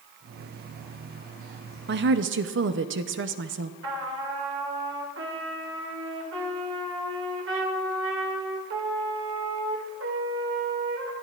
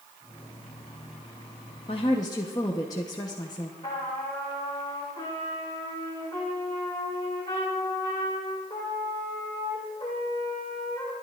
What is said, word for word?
My heart is too full of it to express myself.